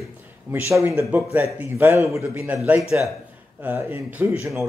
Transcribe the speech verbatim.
And we show in the book that the veil would have been a later uh, inclusion or